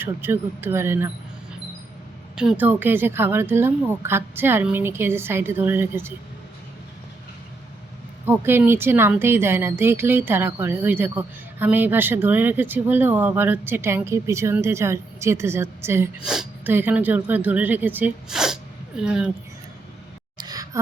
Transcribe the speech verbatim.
সহ্য করতে পারে না। তো ওকে যে খাবার দিলাম, ও খাচ্ছে, আর মিনিকে যে সাইডে ধরে রেখেছি। ওকে নিচে নামতেই দেয় না, দেখলেই তাড়া করে। ওই দেখো, আমি এই পাশে ধরে রেখেছি বলে ও আবার হচ্ছে ট্যাঙ্কির পিছন দিয়ে যেতে যাচ্ছে। তো এখানে জোর করে ধরে রেখেছি।